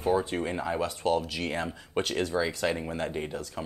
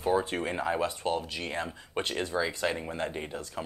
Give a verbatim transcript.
forward to in i O S twelve G M, which is very exciting when that day does come